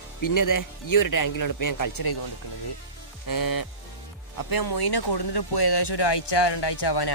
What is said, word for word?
പിന്നെ അതെ ഈ ഒരു ടാങ്കിലാണ് ഇപ്പോൾ ഞാൻ കൾച്ചർ ചെയ്തുകൊണ്ടിരിക്കുന്നത്. അപ്പോൾ ഞാൻ മൊയിനെ കൊടുത്തിട്ട് ഇപ്പോൾ ഏകദേശം ഒരു ആഴ്ച രണ്ടാഴ്ച ആവാൻ